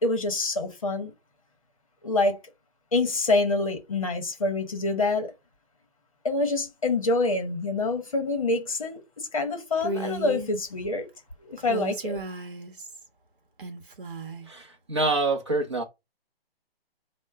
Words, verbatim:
it was just so fun, like insanely nice for me to do that. And I was just enjoying, you know? For me, mixing is kind of fun. I don't know if Breathe, it's weird, if I close like your it. eyes, and fly. No, of course not.